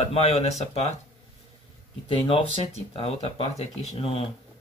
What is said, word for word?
maior nessa parte, que tem nove centímetros. A outra parte aqui não,